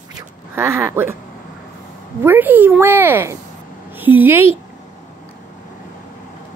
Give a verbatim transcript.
Haha, wait. Where did he win? He ate.